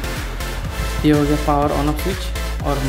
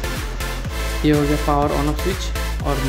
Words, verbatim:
ये हो गया पावर ऑन ऑफ स्विच और